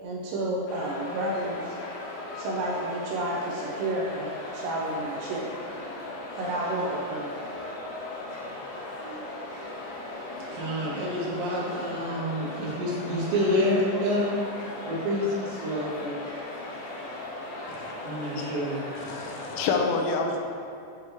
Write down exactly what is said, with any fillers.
until um, Reverend, somebody can get you out of some therapy, shower in the chair. But I will open it. Uh, it is about, um, we, we still there together, the priests, well, I'm not sure. Shalom, yeah, I was